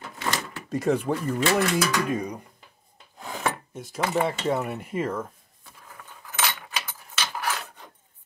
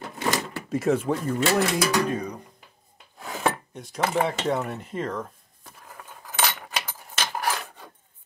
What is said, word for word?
Because what you really need to do is come back down in here